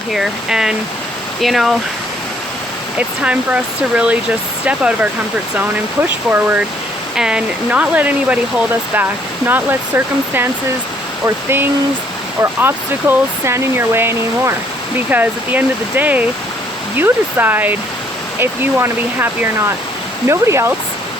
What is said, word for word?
here, and you know, it's time for us to really just step out of our comfort zone and push forward and not let anybody hold us back, not let circumstances or things or obstacles stand in your way anymore. Because at the end of the day, you decide if you want to be happy or not. Nobody else